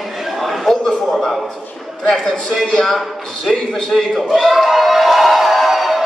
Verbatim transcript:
Onder voorbehoud krijgt het C D A zeven zetels.